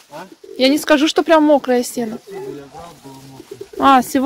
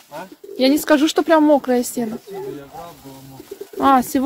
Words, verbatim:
А? Я не скажу, что прям мокрое сено. Я брал, было мокрое. А, сегодня.